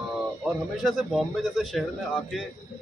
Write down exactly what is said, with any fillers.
और हमेशा से बॉम्बे जैसे शहर में आके